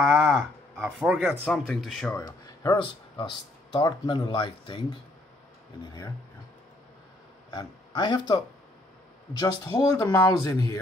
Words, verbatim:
Ah, I forget something to show you. Here's a start menu like thing in here. Yeah. And I have to just hold the mouse in here.